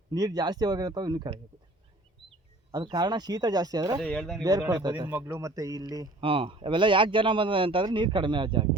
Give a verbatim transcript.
ನೀರು ಜಾಸ್ತಿ ಹೋಗಿರ್ತಾವೆ ಇನ್ನೂ ಕೆಳಗೆ ಅದು ಕಾರಣ ಶೀತ ಜಾಸ್ತಿ ಆದರೆ ಬೇರೆ ಮಗಳು ಮತ್ತು ಇಲ್ಲಿ ಹಾಂ ಅವೆಲ್ಲ ಯಾಕೆ ಜನ ಬಂದದೆ ಅಂತಂದರೆ ನೀರು ಕಡಿಮೆ ಆದ ಜಾಗ